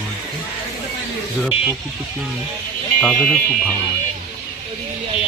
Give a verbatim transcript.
যারা প্রকৃতি প্রেমী তাদেরও খুব ভালো লাগবে।